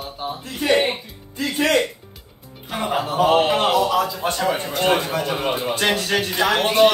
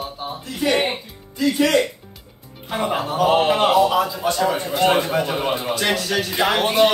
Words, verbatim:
디 케이 디 케이 하나다. 하나. 아, 제발 제발 제발 제발 제발. 젠지 젠지 젠지.